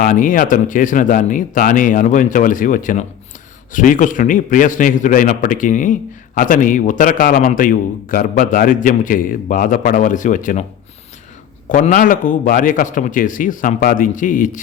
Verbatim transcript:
కానీ అతను చేసిన దాన్ని తానే అనుభవించవలసి వచ్చెను. శ్రీకృష్ణుని ప్రియ స్నేహితుడైనప్పటికీ అతని ఉత్తరకాలమంతయు గర్భ దారిద్ర్యముచే బాధపడవలసి వచ్చెను. కొన్నాళ్లకు భార్య కష్టము చేసి సంపాదించి ఇచ్చి